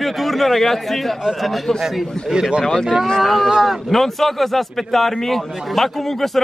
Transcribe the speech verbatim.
Mio turno, ragazzi. Non so cosa aspettarmi, ma comunque sono